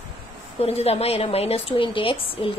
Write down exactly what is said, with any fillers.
புரிஞ்சுதாமா? ஏன்னா minus two into X will